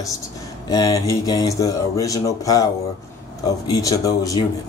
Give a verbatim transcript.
and he gains the original power of each of those units.